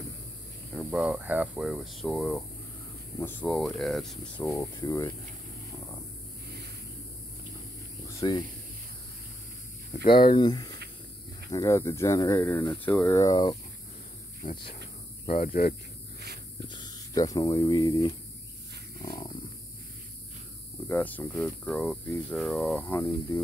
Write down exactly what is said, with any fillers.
They're about halfway with soil. I'm going to slowly add some soil to it. Um, we'll see. The garden, I got the generator and the tiller out. That's a project. It's definitely weedy. Um, we got some good growth. These are all honeydew.